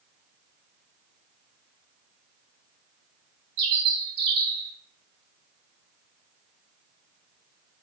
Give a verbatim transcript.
(no speech)